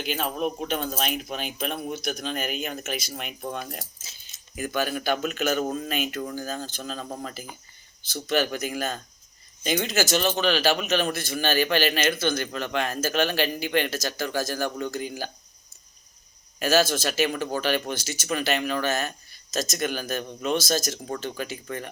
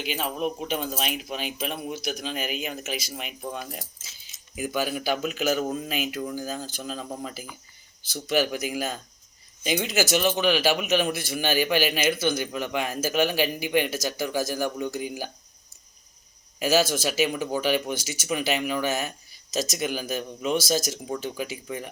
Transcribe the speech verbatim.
ஏன்னா அவ்வளோ கூட்டம் வந்து வாங்கிட்டு போகிறாங்க. இப்போல்லாம் முகூர்த்தத்துனா நிறைய வந்து கலெக்ஷன் வாங்கிட்டு போவாங்க. இது பாருங்கள், டபுள் கலர் ஒன் நைன்ட்டி ஒன்று தாங்க, சொன்னால் நம்ப மாட்டீங்க. சூப்பராக இருக்குது பார்த்தீங்களா. எங்கள் வீட்டுக்கு சொல்லக்கூட இல்லை, டபுள் கலர் மட்டும் சொன்னார். எப்போ இல்லை நான் எடுத்து வந்துருப்பேன்ப்பா. இந்த கலர்லாம் கண்டிப்பாக என்கிட்ட சட்டை ஒரு காய்ச்சல் ப்ளூ க்ரீன்லாம் ஏதாச்சும் ஒரு சட்டையை மட்டும் போட்டாலே போதும். ஸ்டிச் பண்ண டைம்லோட தச்சுக்கரில் அந்த ப்ளவுஸாச்சும் இருக்கும் போட்டு கட்டிக்கு போயிடலாம்.